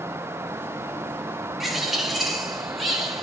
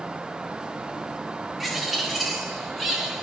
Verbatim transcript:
(no speech)